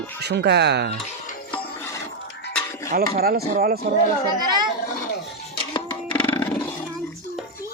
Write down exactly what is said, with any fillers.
Sungka. Halo, Sar, halo, Sar, halo, Sar, halo, Sar.